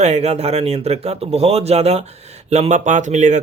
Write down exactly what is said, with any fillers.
रहेगा धारा नियंत्रक का, तो बहुत ज़्यादा लंबा पाथ मिलेगा